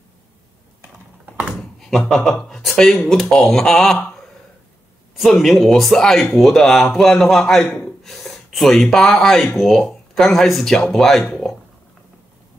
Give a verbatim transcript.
吹五筒啊，证明我是爱国的啊，不然的话，爱国嘴巴爱国，刚开始脚不爱国。